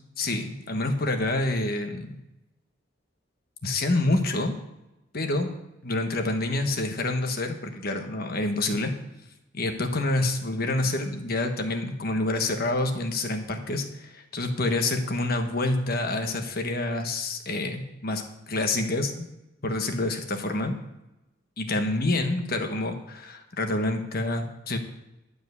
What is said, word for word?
Sí, al menos por acá eh, se hacían mucho, pero durante la pandemia se dejaron de hacer, porque claro, no, era imposible. Y después cuando las volvieron a hacer, ya también como en lugares cerrados, y antes eran parques, entonces podría ser como una vuelta a esas ferias eh, más clásicas, por decirlo de cierta forma. Y también, claro, como Rata Blanca, sí,